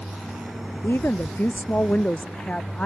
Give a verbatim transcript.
Even the few small windows have